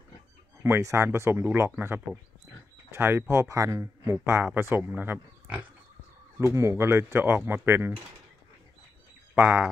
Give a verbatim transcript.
เหมยซานผสมดูล็อกนะครับผมใช้พ่อพันธุ์หมูป่าผสมนะครับลูกหมูก็เลยจะออกมาเป็นป่า